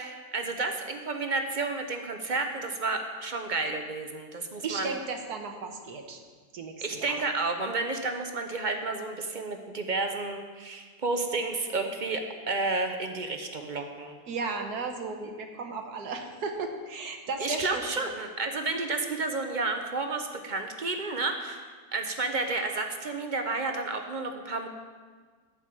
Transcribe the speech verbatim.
Also das in Kombination mit den Konzerten, das war schon geil gewesen. Das muss ich man, denke, dass da noch was geht. Die nächsten ich Jahre. denke auch. Und wenn nicht, dann muss man die halt mal so ein bisschen mit diversen Postings irgendwie äh, in die Richtung locken. Ja, ne, so, wir kommen auch alle. Das ich glaube schon. Also wenn die das wieder so ein Jahr im Voraus bekannt geben, ne? Also ich meine, der, der Ersatztermin, der war ja dann auch nur noch ein paar